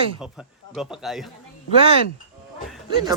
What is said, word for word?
Gwa pa kayo. Gwen!